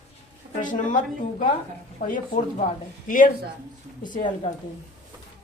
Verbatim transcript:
प्रश्न number two का और ये फोर्थ पार्ट है। क्लियर, इसे हल करते हैं।